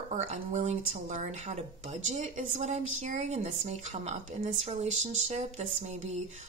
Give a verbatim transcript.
or unwilling to learn how to budget is what I'm hearing, and this may come up in this relationship. This may be